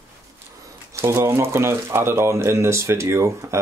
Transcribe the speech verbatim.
So although I'm not going to add it on in this video,